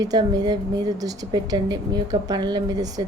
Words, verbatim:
జీవితం మీద మీరు దృష్టి పెట్టండి. మీ యొక్క పనుల మీద శ్రద్ధ